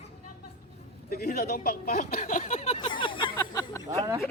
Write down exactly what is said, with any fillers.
Sige, isa daw pakpak.